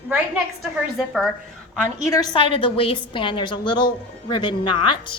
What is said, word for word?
Right next to her zipper, on either side of the waistband, there's a little ribbon knot.